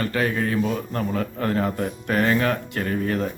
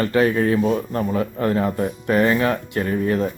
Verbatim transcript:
മെൽറ്റായി കഴിയുമ്പോൾ നമ്മൾ അതിനകത്ത് തേങ്ങ ചിരവിയത്